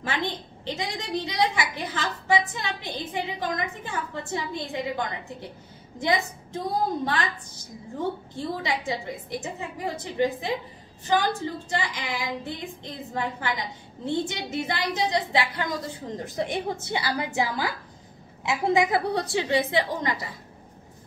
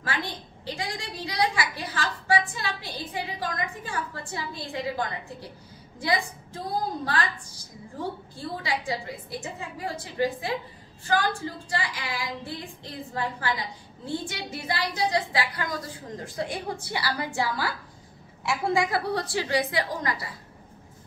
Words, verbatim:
মানে এটা যদি মিডলে থাকে হাফ পাচ্ছেন আপনি এই সাইডের কর্নার থেকে, হাফ পাচ্ছেন আপনি এই সাইডের কর্নার থেকে। Just too much look cute একটা ড্রেস। এটা থাকবে হচ্ছে ড্রেসের ফ্রন্ট লুকটা and this is my final. নিচের ডিজাইনটা জাস্ট দেখার মতো সুন্দর। সো এই হচ্ছে আমার জামা। এখন দেখাবো হচ্ছে ড্রেসের ওড়নাটা।